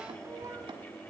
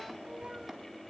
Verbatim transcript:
(no speech)